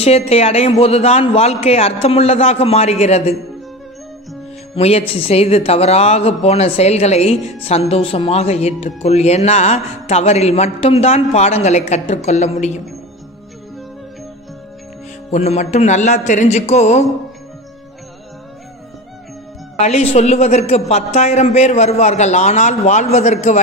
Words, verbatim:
விஷயத்தை அடையும் போதுதான் வாழ்க்கை அர்த்தமுள்ளதாக மாறுகிறது. முயற்சி செய்து தவறாக போன செயல்களை சந்தோஷமாக ஏற்றுக்கொள். ஏன்னா தவறில் மட்டும்தான் பாடங்களை கற்றுக்கொள்ள முடியும். ஒன்று மட்டும் நல்லா தெரிஞ்சுக்கோ, வழி சொல்லுவதற்கு பத்தாயிரம் பேர் வருவார்கள், ஆனால் வாழ்வதற்கு